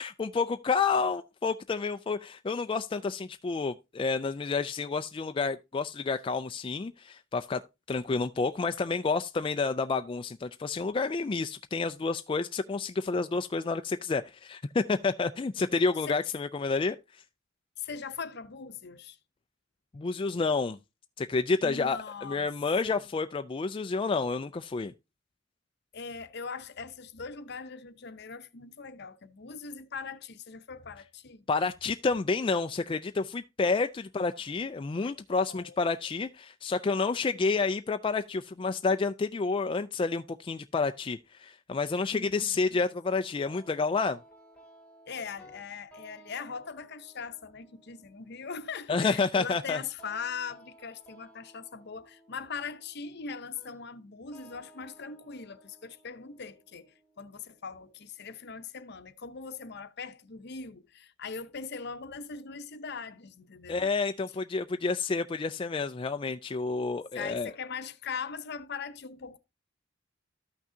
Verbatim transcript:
Um pouco calmo, um pouco também, um pouco. Eu não gosto tanto assim, tipo, é, nas minhas viagens, assim, eu gosto de um lugar, gosto de lugar calmo, sim, pra ficar tranquilo um pouco, mas também gosto também da, da bagunça. Então, tipo assim, um lugar meio misto, que tem as duas coisas, que você consiga fazer as duas coisas na hora que você quiser. Você teria algum lugar que você me recomendaria? Você já foi para Búzios? Búzios não. Você acredita? Já, minha irmã já Nossa. foi pra Búzios e eu não, eu nunca fui. É, eu acho esses dois lugares do Rio de Janeiro eu acho muito legal, que é Búzios e Paraty. Você já foi a Paraty? Paraty também não, você acredita? Eu fui perto de Paraty, muito próximo de Paraty, só que eu não cheguei aí para Paraty. Eu fui para uma cidade anterior, antes ali um pouquinho de Paraty. Mas eu não cheguei a descer Uhum. direto para Paraty. É muito legal lá? É, é, é, ali é a rota da cachaça, né, que dizem no Rio. Lá tem as fábricas, tem uma cachaça boa. Mas Paraty, em relação a Búzios, eu acho mais tranquila. Por isso que eu te perguntei, porque quando você falou que seria final de semana, e como você mora perto do Rio, aí eu pensei logo nessas duas cidades, entendeu? É, então podia, podia ser, podia ser mesmo, realmente. O, Se aí você é, quer mais calma, você vai para Paraty um pouco